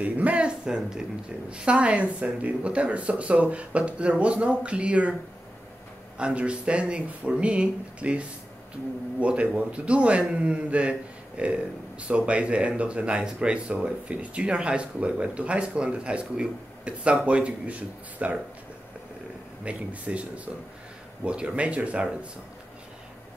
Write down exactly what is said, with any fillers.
in math and in, in science and in whatever. So, so, but there was no clear understanding for me, at least, to what I want to do. And uh, uh, so by the end of the ninth grade, so I finished junior high school, I went to high school, and at high school, you, at some point, you, you should start uh, making decisions on what your majors are and so on.